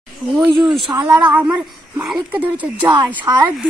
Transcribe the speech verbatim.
ওই শালারা আমার মালিককে ধরেছে, যায় সারা